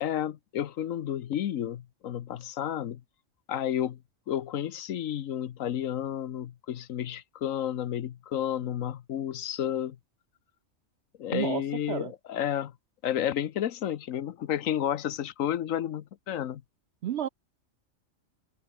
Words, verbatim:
É, eu fui num do Rio ano passado, aí eu, eu conheci um italiano, conheci mexicano, americano, uma russa, Nossa, e cara. é, é, é bem interessante, mesmo pra quem gosta dessas coisas, vale muito a pena. Não.